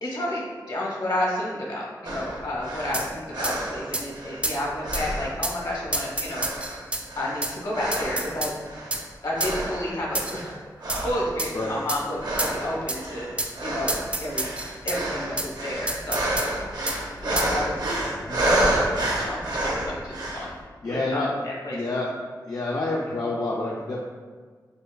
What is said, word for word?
It totally challenged what I assumed about, you know, uh, what I assumed about the place, and it it yeah, I went back like, "Oh my gosh, I wanna," you know, I need to go back there 'cause I I didn't fully have a full experience, but my Right. mom was really open to, you know, every everything that was there, so yeah, that was that was just fun. Yeah, and I That place. yeah, yeah, and I have traveled a lot when I could